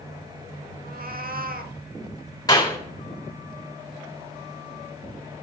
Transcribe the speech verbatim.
(no speech)